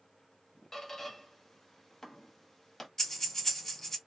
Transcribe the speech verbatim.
(no speech)